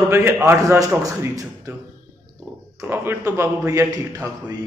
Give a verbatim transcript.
रुपए के आठ हजार स्टॉक्स खरीद सकते हो, तो प्रॉफिट तो बाबू भैया ठीक ठाक हो ही।